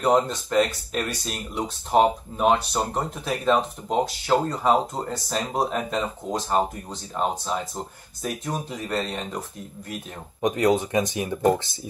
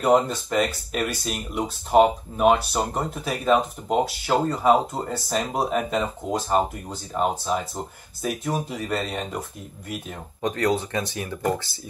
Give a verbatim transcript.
Regarding the specs, everything looks top notch. So I'm going to take it out of the box, show you how to assemble, and then of course how to use it outside. So stay tuned till the very end of the video. What we also can see in the box is